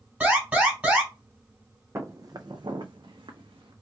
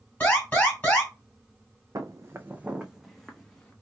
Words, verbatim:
(no speech)